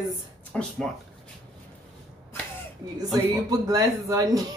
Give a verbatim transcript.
I'm smart. You, so you put glasses on.